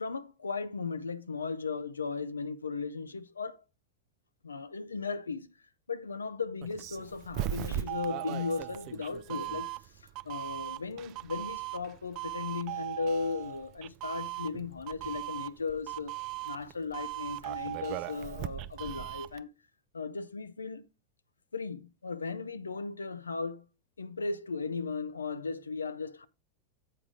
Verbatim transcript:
from a quiet moment like small jo- joys, meaningful relationships, or uh, in inner peace. But one of the biggest nice. source of happiness is uh, That being makes sense yourself to me without fear. Like perception. uh, when when we stop uh, pretending and uh, and start living honestly, like a nature's uh, natural lightness and Ah, enters uh, better. uh, our life, and uh, just we feel free. Or when we don't uh, have impress to anyone, or just we are just